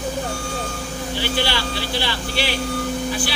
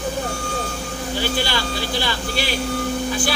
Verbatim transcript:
Diretso lang, diretso lang. Sige. Asya.